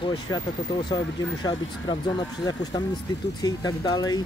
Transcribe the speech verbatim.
świata, to te osoby będzie musiała być sprawdzona przez jakąś tam instytucję i tak dalej.